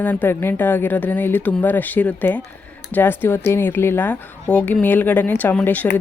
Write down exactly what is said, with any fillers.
ನಾನು ಪ್ರೆಗ್ನೆಂಟ್ ಆಗಿರೋದ್ರಿಂದ ಇಲ್ಲಿ ತುಂಬ ರಶ್ ಇರುತ್ತೆ, ಜಾಸ್ತಿ ಹೊತ್ತೇನು ಇರಲಿಲ್ಲ. ಹೋಗಿ ಮೇಲ್ಗಡೆನೇ ಚಾಮುಂಡೇಶ್ವರಿ